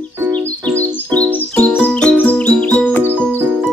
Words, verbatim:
(no speech)